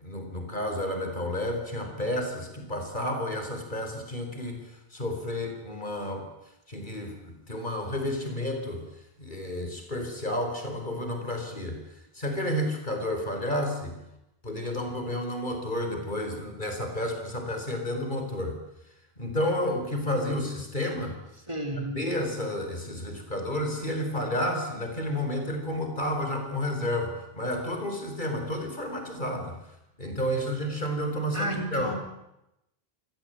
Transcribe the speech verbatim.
no, no caso era metal leve, tinha peças que passavam e essas peças tinham que sofrer uma, tinha que ter uma, um revestimento é, superficial que chama galvanoplastia. Se aquele retificador falhasse, poderia dar um problema no motor depois nessa peça, porque essa peça ia dentro do motor. Então, o que fazia o sistema ter essa, esses retificadores, se ele falhasse, naquele momento ele comutava já com reserva. Mas é todo um sistema, todo informatizado. Então, isso a gente chama de automação ah, digital. Então...